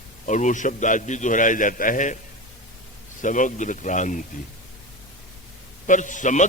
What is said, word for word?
और वो शब्द आज भी दोहराया जाता है, समग्र क्रांति। पर समग्र